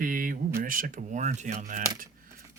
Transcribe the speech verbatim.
the, ooh, maybe I should check the warranty on that.